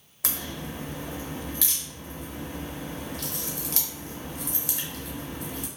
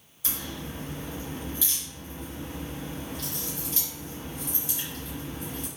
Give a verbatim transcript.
(no speech)